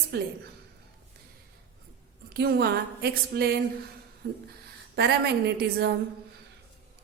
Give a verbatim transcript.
plain किंवा x plain पॅरामॅग्नेटिझम